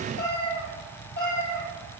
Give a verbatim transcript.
(no speech)